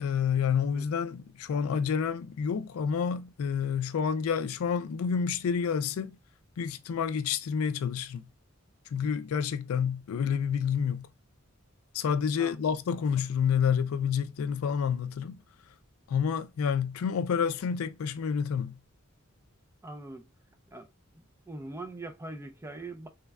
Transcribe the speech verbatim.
Ee, yani o yüzden şu an acelem yok ama e, şu an gel şu an bugün müşteri gelse büyük ihtimal geçiştirmeye çalışırım. Çünkü gerçekten öyle bir bilgim yok. Sadece Anladım. lafta konuşurum, neler yapabileceklerini falan anlatırım. Ama yani tüm operasyonu tek başıma yönetemem. Anladım. Ya, o zaman yapay zekayı